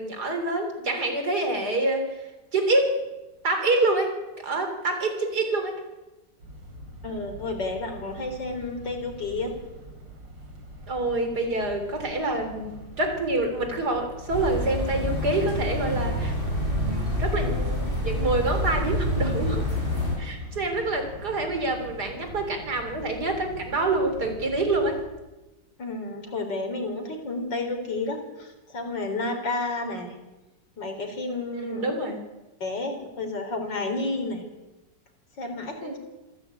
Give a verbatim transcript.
nhỏ lên lớn, chẳng hạn như thế hệ chín x, tám x luôn ấy, ở tám x, chín x luôn ấy. Ừ, hồi bé bạn có hay xem Tây Du Ký không? Ôi, bây giờ có thể là rất nhiều, mình cứ hỏi số lần xem Tây Du Ký có thể gọi là rất là những mười ngón tay nhưng không đủ. Xem rất là, có thể bây giờ mình bạn nhắc tới cảnh nào mình có thể nhớ tới cảnh đó luôn, từng chi tiết luôn á. Ừ, hồi bé mình cũng thích Tây Du Ký đó. Xong rồi Nada này, mấy cái phim đúng rồi bé, bây giờ Hồng Hải Nhi này, xem mãi.